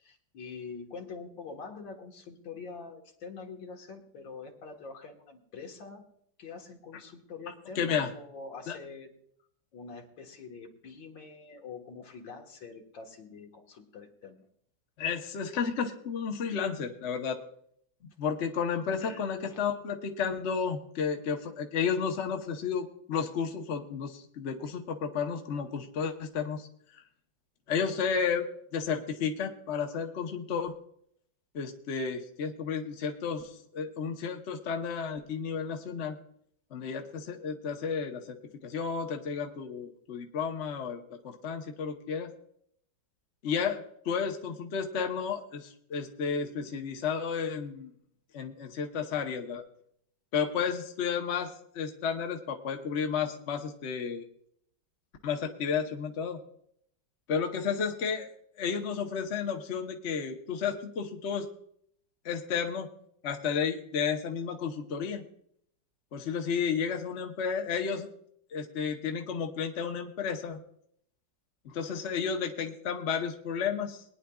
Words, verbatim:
Y cuénteme un poco más de la consultoría externa que quiere hacer, pero ¿es para trabajar en una empresa que hacen consultoría Que externa mira, o la- hace una especie de pyme o como freelancer casi de consultor externo? es, es casi casi como un freelancer, la verdad. Porque con la empresa con la que he estado platicando, que, que, fue- que ellos nos han ofrecido los cursos o los de cursos para prepararnos como consultores externos, ellos se, se certifican para ser consultor. Este, tienes que cumplir ciertos, eh, un cierto estándar aquí a nivel nacional, donde ya te hace, te hace la certificación, te entregan tu, tu diploma o la constancia y todo lo que quieras. Y ya tú eres consultor externo, es- este, especializado en, en, en ciertas áreas, ¿verdad? Pero puedes estudiar más estándares para poder cubrir más, más, este, más actividades en un momento dado. Pero lo que se hace es que ellos nos ofrecen la opción de que tú seas tu consultor externo hasta de, de esa misma consultoría. Por decirlo así, llegas a una empresa, ellos este, tienen como cliente a una empresa, entonces ellos detectan varios problemas